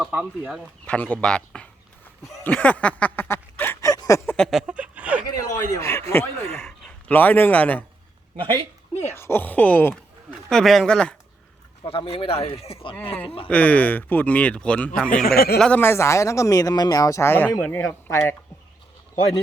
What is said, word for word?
ปั๊มเสียไงพันกว่าบาทขายแค่ได้ร้อยเดียวร้อยเลยเนี่ยร้อยหนึ่งอ่ะเนี่ยไหนเนี่ยโอ้โหไม่แพงกันล่ะก็ทำเองไม่ได้เออพูดมีผลทำเองไปแล้วทำไมสายนั้นก็มีทำไมไม่เอาใช้มันไม่เหมือนกันครับแตกเพราะอันนี้